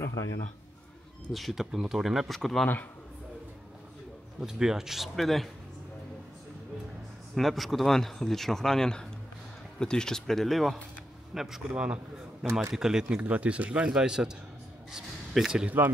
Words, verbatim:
Prehranjena. Zaščita pod motorjem nepoškodovana. Odbijač spredaj. Nepoškodovan, odlično hranjen. Platišče spredaj levo, nepoškodovano. Pneumatika letnik dva tisoč dvaindvajset, pet celih dva